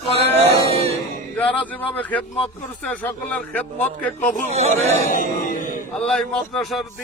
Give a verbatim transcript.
যারা যেভাবে খেদমত করছে সকলের খেদমতকে কবুল করে। আল্লাহ মাদ্রাসার